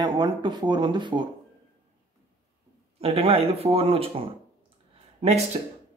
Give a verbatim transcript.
One to four வந்து four ரைட்டுங்களா. இது ஃபோர்னு வச்சுக்கோங்க. நெக்ஸ்ட்